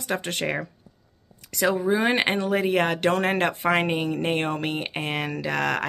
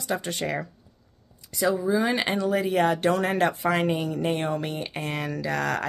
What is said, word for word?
stuff to share. So Ruin and Lydia don't end up finding Naomi, and uh,